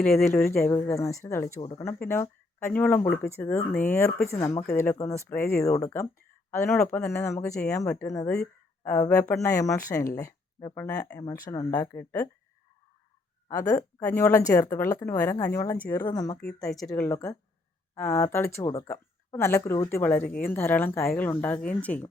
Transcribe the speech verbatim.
ഏതെങ്കിലും ഒരു ജൈവ കീടനാശിനി തളിച്ച് കൊടുക്കണം. പിന്നെ കഞ്ഞിവെള്ളം പുളിപ്പിച്ചത് നേർപ്പിച്ച് നമുക്കിതിലൊക്കെ ഒന്ന് സ്പ്രേ ചെയ്ത് കൊടുക്കാം. അതിനോടൊപ്പം തന്നെ നമുക്ക് ചെയ്യാൻ പറ്റുന്നത് വേപ്പെണ്ണ എമൾഷൻ ഇല്ലേ, വേപ്പെണ്ണ എമൾഷൻ ഉണ്ടാക്കിയിട്ട് അത് കഞ്ഞിവെള്ളം ചേർത്ത്, വെള്ളത്തിന് പകരം കഞ്ഞിവെള്ളം ചേർത്ത് നമുക്ക് ഈ തൈച്ചെടികളിലൊക്കെ തളിച്ചു കൊടുക്കാം. അപ്പോൾ നല്ല ഗ്രോത്ത് വളരുകയും ധാരാളം കായകൾ ഉണ്ടാകുകയും ചെയ്യും.